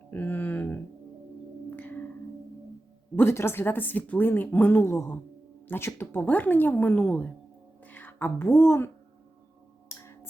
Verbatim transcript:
будуть розглядати світлини минулого, начебто повернення в минуле. Або